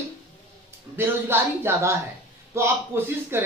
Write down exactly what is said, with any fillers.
बेरोजगारी ज्यादा है, तो आप कोशिश करें